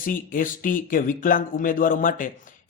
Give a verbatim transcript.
SC, ST કે વિકલાંગ ઉમેદવારો માટે